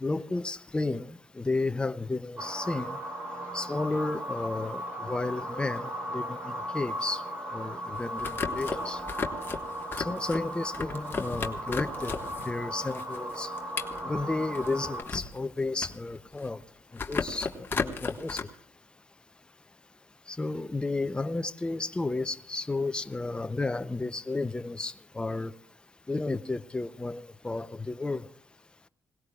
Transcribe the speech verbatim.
Locals claim they have been seen smaller uh, wild men living in caves or abandoned villages. Some scientists even uh, collected hair samples, but the results always uh, come out conclus- uh, inconclusive. So the honesty stories shows uh, that these legends are limited to one part of the world.